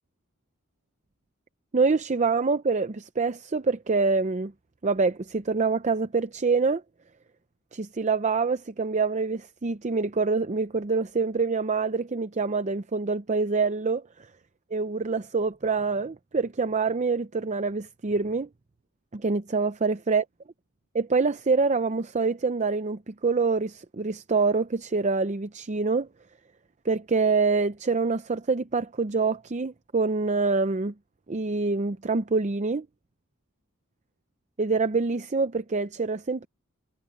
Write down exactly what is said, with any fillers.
Noi uscivamo per- spesso perché, mh, vabbè, si tornava a casa per cena, ci si lavava, si cambiavano i vestiti. Mi ricordo, mi ricorderò sempre mia madre che mi chiama da in fondo al paesello e urla sopra per chiamarmi e ritornare a vestirmi, che iniziava a fare freddo. E poi la sera eravamo soliti andare in un piccolo ris- ristoro che c'era lì vicino, perché c'era una sorta di parco giochi con ehm, i trampolini ed era bellissimo perché c'era sempre...